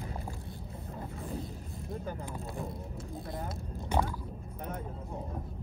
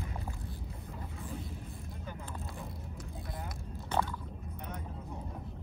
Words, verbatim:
(no speech)